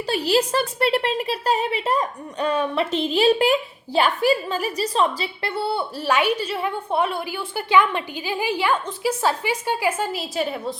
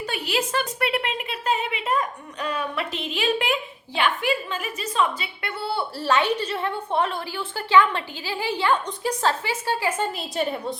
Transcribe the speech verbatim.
तो ये सब इस पे डिपेंड करता है बेटा मटेरियल पे, या फिर मतलब जिस ऑब्जेक्ट पे वो लाइट जो है वो फॉल हो रही है उसका क्या मटेरियल है या उसके सरफेस का कैसा नेचर है वो